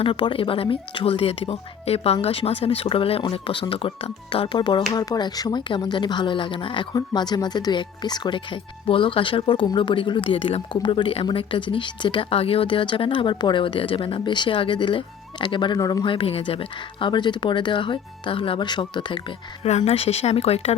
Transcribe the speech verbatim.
আনার পর এবার আমি ঝোল দিয়ে দিব। এই পাঙ্গাস মাছ আমি ছোটোবেলায় অনেক পছন্দ করতাম, তারপর বড় হওয়ার পর এক সময় কেমন জানি ভালোই লাগে না, এখন মাঝে মাঝে দুই এক পিস করে খাই। বলক আসার পর কুমড়ো বড়িগুলো দিয়ে দিলাম। কুমড়ো বড়ি এমন একটা জিনিস যেটা আগেও দেওয়া যাবে না আবার পরেও দেওয়া যাবে না। বেশি আগে দিলে একেবারে নরম হয়ে ভেঙে যাবে, আবার যদি পরে দেওয়া হয় তাহলে আবার শক্ত থাকবে। রান্নার শেষে আমি কয়েকটা